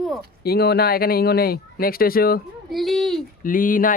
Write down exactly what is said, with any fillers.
ইঙো না, এখানে ইঙো নেই। নেক্সট এসো। লি লি না,